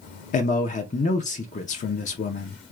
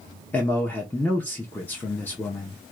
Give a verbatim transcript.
M O had no secrets from this woman.